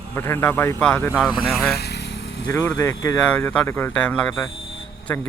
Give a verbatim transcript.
Bathinda bypass ਦੇ ਨਾਲ ਬਣਿਆ ਹੋਇਆ, ਜ਼ਰੂਰ ਦੇਖ ਕੇ ਜਾਇਓ ਜੇ ਤੁਹਾਡੇ ਕੋਲ ਟਾਈਮ ਲੱਗਦਾ। ਚੰਗੀ